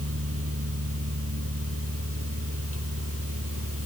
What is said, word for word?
(no speech)